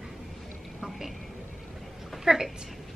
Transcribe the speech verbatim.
Okay, perfect.